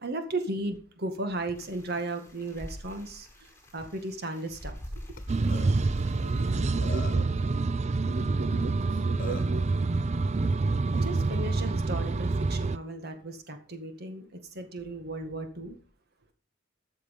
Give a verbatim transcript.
I love to read, go for hikes, and try out new restaurants. Uh, pretty standard stuff. I just finished a historical fiction novel that was captivating. It's set during World War Two.